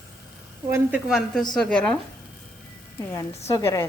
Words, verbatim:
వంతుకు వంతు షుగర్ ఇవ్వండి షుగర్